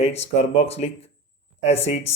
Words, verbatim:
carboxylic acids